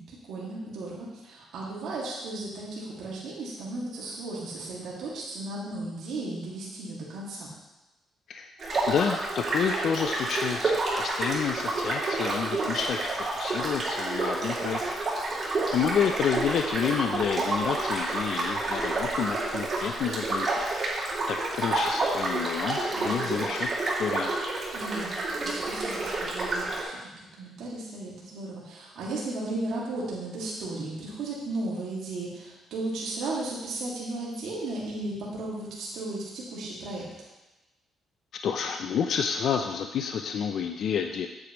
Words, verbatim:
Прикольно, здорово. А бывает, что из-за таких упражнений становится сложно сосредоточиться на одной идее и довести ее до конца. Да, такое тоже случается. Постоянные ассоциации могут мешать фокусироваться на одном проекте. Помогает разделять время для генерации идей и работы над конкретной задачей. Так проще сохранить момент и завершать историю. Комментарии, советы, здорово. А если во время работы над историей приходят новые идеи, то лучше сразу записать ее отдельно или попробовать встроить в текущий проект? Что ж, лучше сразу записывать новые идеи отдельно.